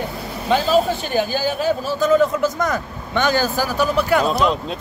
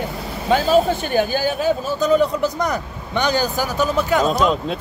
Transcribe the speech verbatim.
מה עם האוכל שלי? אריה היה רעב, הוא לא נתן לו לאכול בזמן. מה אריה עשה? נתן לו מכה, נכון?